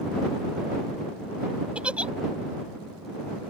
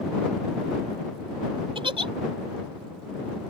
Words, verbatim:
(no speech)